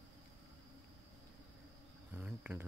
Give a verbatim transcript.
Dun, dun,